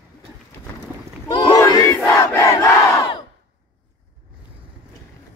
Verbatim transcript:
Polícia Penal!